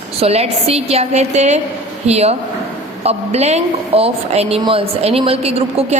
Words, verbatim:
so let's see क्या कहते हैं here, a blank of animals, animal के ग्रुप को क्या